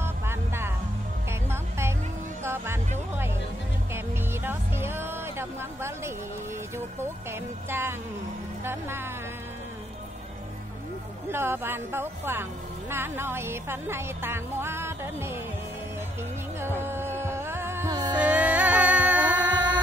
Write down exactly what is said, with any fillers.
Bạn đã kén món tên có bạn chú hồi kèm mì đó xí ơi đâm ngang vỡ lì chú cú kèm trang đó na lo bạn bấu quảng na nói phấn hay tàng hóa đó nè kỳ những ơi